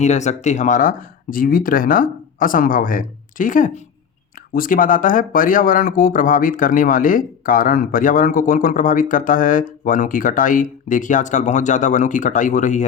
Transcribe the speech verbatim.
नहीं रह सकते, हमारा जीवित रहना असंभव है। ठीक है, उसके बाद आता है पर्यावरण को प्रभावित करने वाले कारण। पर्यावरण को कौन कौन प्रभावित करता है? वनों की कटाई। देखिए आजकल बहुत ज़्यादा वनों की कटाई हो रही है।